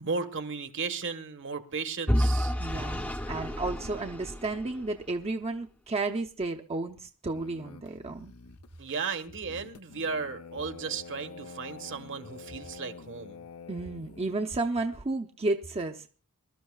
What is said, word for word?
More communication, more patience. Yeah, and also understanding that everyone carries their own story on their own. Yeah, in the end, we are all just trying to find someone who feels like home. Mm, even someone who gets us.